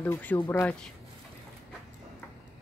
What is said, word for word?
Надо все убрать.